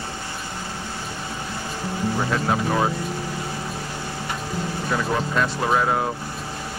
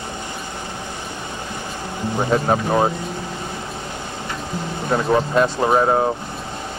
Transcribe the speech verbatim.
We're heading up north. We're going to go up past Loretto,